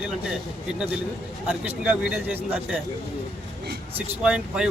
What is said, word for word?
అంటే ఏంటో తెలియదు. హరికృష్ణ గారు వీడియోలు చేసిన తర్వాత సిక్స్ పాయింట్ ఫైవ్